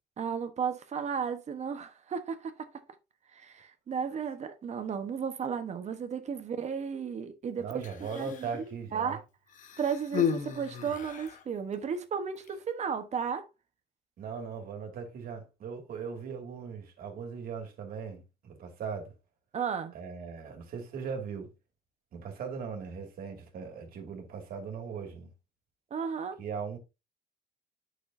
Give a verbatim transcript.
Ah, não posso falar, senão. Na verdade. Não, não, não vou falar, não. Você tem que ver e, e Não, depois já vou quiser me anotar aqui já. indicar pra dizer se você gostou ou não desse filme. Principalmente no final, tá? Não, não, vou anotar aqui já. Eu, eu vi alguns, alguns indianos também no passado. Ah, É, não sei se você já viu. No passado não, né? Recente. Né? Eu digo no passado, não hoje, né? aham. Que é um.